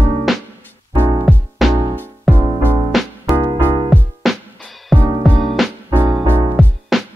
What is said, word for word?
(no speech)